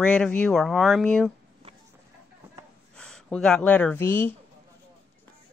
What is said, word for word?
rid of you or harm you. We got letter V.